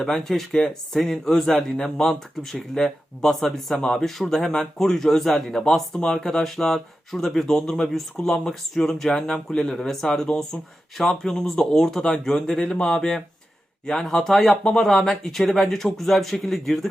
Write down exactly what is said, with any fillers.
Ben keşke senin özelliğine mantıklı bir şekilde basabilsem abi. Şurada hemen koruyucu özelliğine bastım arkadaşlar. Şurada bir dondurma büyüsü kullanmak istiyorum. Cehennem kuleleri vesaire donsun. Şampiyonumuzu da ortadan gönderelim abi. Yani hata yapmama rağmen içeri bence çok güzel bir şekilde girdik.